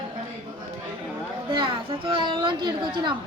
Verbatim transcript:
సచివాలయంలో ఇంటికి వచ్చినాం.